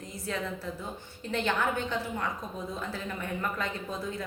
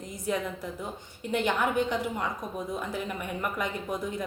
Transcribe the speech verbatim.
ಈಸಿಯಾದಂಥದ್ದು. ಇದನ್ನ ಯಾರು ಬೇಕಾದರೂ ಮಾಡ್ಕೋಬೋದು. ಅಂದರೆ ನಮ್ಮ ಹೆಣ್ಮಕ್ಳಾಗಿರ್ಬೋದು, ಇಲ್ಲ